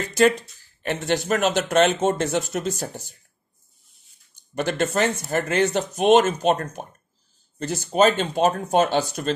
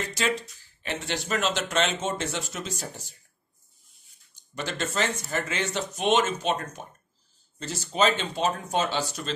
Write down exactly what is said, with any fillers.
convicted and the judgment of the trial court deserves to be set aside. But the defense had raised the four important points, which is quite important for us to win